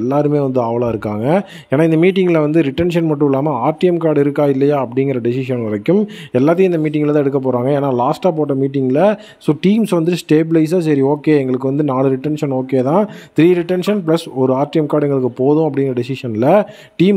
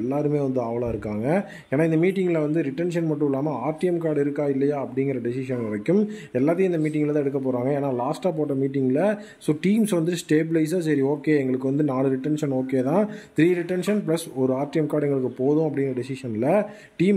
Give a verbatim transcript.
எல்லாருமே வந்து ஆவலாக இருக்காங்க. ஏன்னா இந்த மீட்டிங்கில் வந்து ரிட்டென்ஷன் மட்டும் இல்லாமல் ஆர்டிஎம் கார்டு இருக்கா இல்லையா அப்படிங்கிற டெசிஷன் வரைக்கும் எல்லாத்தையும் இந்த மீட்டிங்கில் தான் எடுக்க போகிறாங்க. ஏன்னா லாஸ்ட்டாக போட்ட மீட்டிங்கில் ஸோ டீம்ஸ் வந்து ஸ்டேபிளைஸாக சரி ஓகே எங்களுக்கு வந்து நாலு ரிட்டென்ஷன் ஓகே தான், த்ரீ ரிட்டென்ஷன் ப்ளஸ் ஒரு ஆர்டிஎம் கார்டு எங்களுக்கு போதும் அப்படிங்கிற டெசிஷனில் டீம்